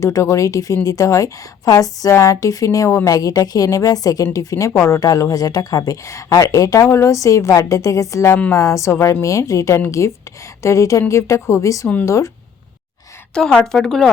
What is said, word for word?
দুটো করেই টিফিন দিতে হয়। ফার্স্ট টিফিনে ও ম্যাগিটা খেয়ে নেবে আর সেকেন্ড টিফিনে পরোটা আলু ভাজাটা খাবে। আর এটা হলো সেই বার্থডেতে গেছিলাম সোভার মেয়ের রিটার্ন গিফট। তো রিটার্ন গিফটটা খুবই সুন্দর। তো হটপটগুলো